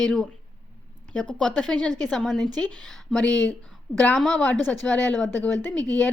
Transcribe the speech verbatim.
మీరు ఈ యొక్క కొత్త పెన్షన్స్కి సంబంధించి మరి గ్రామ వార్డు సచివాలయాల వద్దకు వెళ్తే మీకు ఏ